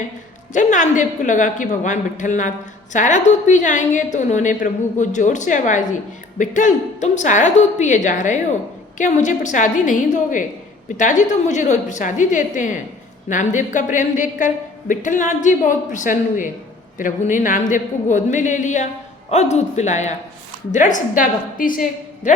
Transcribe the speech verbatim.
जब नामदेव को लगा कि भगवान विट्ठलनाथ सारा दूध पी जाएंगे तो उन्होंने प्रभु को जोर से आवाज़ दी, विट्ठल तुम सारा दूध पिए जा रहे हो, क्या मुझे प्रसादी नहीं दोगे? पिताजी तो मुझे रोज़ प्रसादी देते हैं। नामदेव का प्रेम देखकर विट्ठलनाथ जी बहुत प्रसन्न हुए। प्रभु ने नामदेव को गोद में ले लिया और दूध पिलाया। दृढ़ श्रद्धा भक्ति से